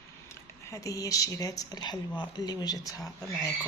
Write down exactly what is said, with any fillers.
هذه هي الشيرات الحلوة اللي وجدتها معاكم.